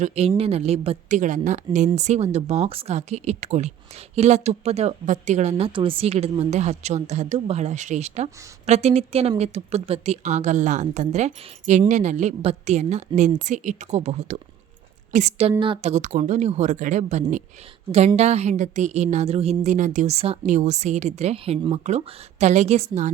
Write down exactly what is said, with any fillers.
ಎಣ್ಣೆಯಲ್ಲಿ ಬತ್ತಿಗಳನ್ನು ನೆನೆಸಿ ಒಂದು ಬಾಕ್ಸ್ಗೆ ಹಾಕಿ ಇಟ್ಕೊಳ್ಳಿ. ಇಲ್ಲ ತುಪ್ಪದ ಬತ್ತಿಗಳನ್ನು ತುಳಸಿ ಗಿಡದ ಮುಂದೆ ಹಚ್ಚುವಂತಹದ್ದು ಬಹಳ ಶ್ರೇಷ್ಠ. ಪ್ರತಿನಿತ್ಯ ನಮಗೆ ತುಪ್ಪದ ಬತ್ತಿ ಆಗಲ್ಲ ಅಂತಂದರೆ ಎಣ್ಣೆಯಲ್ಲಿ ಬತ್ತಿಯನ್ನು ನೆನೆಸಿ ಇಟ್ಕೋಬಹುದು. ಇಷ್ಟನ್ನು ತೆಗೆದುಕೊಂಡು ನೀವು ಹೊರಗಡೆ ಬನ್ನಿ. ಗಂಡ ಹೆಂಡತಿ ಏನಾದರೂ ಹಿಂದಿನ ದಿವಸ ನೀವು ಸೇರಿದರೆ ಹೆಣ್ಮಕ್ಳು ತಲೆಗೆ ಸ್ನಾನ